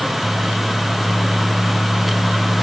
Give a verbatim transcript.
(no speech)